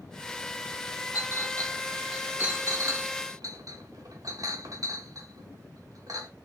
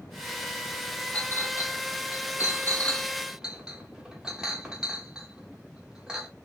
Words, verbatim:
(no speech)